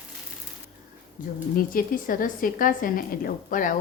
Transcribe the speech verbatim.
જો નીચેથી સરસ શેકાશે ને એટલે ઉપર આવો